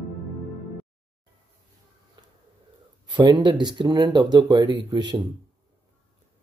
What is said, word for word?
Find the discriminant of the quadratic equation.